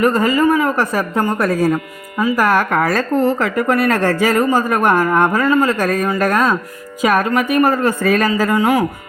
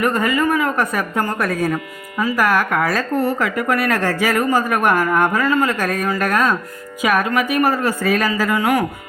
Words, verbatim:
గల్లుమని ఒక శబ్దము కలిగిన అంతా కాళ్లకు కట్టుకొనిన గజ్జెలు మొదలగు ఆభరణములు కలిగి ఉండగా చారుమతి మొదలగు స్త్రీలందరూ